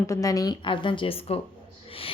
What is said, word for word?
ఉంటుందని అర్థం చేసుకో.